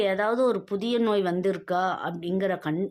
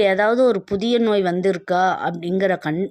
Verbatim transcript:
ஏதாவது ஒரு புதிய நோய் வந்திருக்கா அப்படிங்கிற கண்